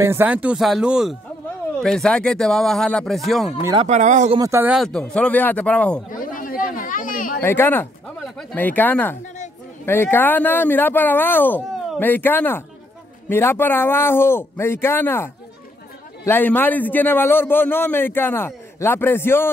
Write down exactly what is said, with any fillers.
Pensá en tu salud. Pensá que te va a bajar la presión. Mirá para abajo cómo está de alto. Solo fíjate para abajo. Mexicana. Mexicana. Mexicana, mirá para abajo. Mexicana. Mirá para abajo. Mexicana. La Imari si tiene valor, vos no, mexicana. La presión.